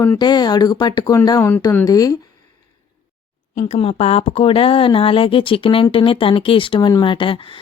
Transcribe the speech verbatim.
ఉంటే అడుగు పట్టకుండా ఉంటుంది. ఇంకా మా పాప కూడా నాలాగే చికెన్ అంటేనే తనకి ఇష్టం అనమాట.